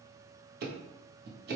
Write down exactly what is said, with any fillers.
(no speech)